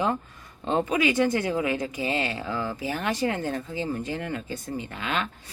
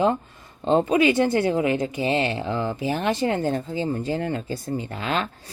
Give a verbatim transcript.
어, 뿌리 전체적으로 이렇게 어, 배양하시는 데는 크게 문제는 없겠습니다.